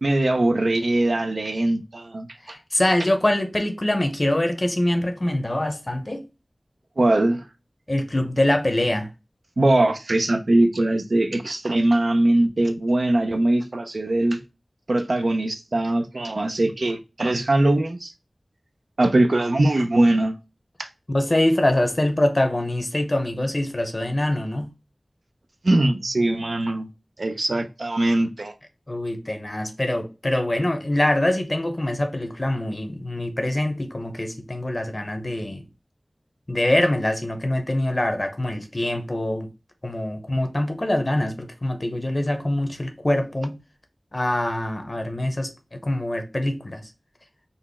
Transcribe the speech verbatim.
medio aburrida, lenta. ¿Sabes yo cuál película me quiero ver que sí me han recomendado bastante? ¿Cuál? El Club de la Pelea. Bof, esa película es de extremadamente buena. Yo me disfracé del protagonista como hace que tres Halloweens. La película es muy buena. Vos te disfrazaste del protagonista y tu amigo se disfrazó de enano, ¿no? Sí, mano, exactamente. Uy, tenaz, pero, pero bueno, la verdad sí tengo como esa película muy, muy presente y como que sí tengo las ganas de, de vérmela, sino que no he tenido la verdad como el tiempo, como, como tampoco las ganas, porque como te digo, yo le saco mucho el cuerpo a, a verme esas, eh, como ver películas.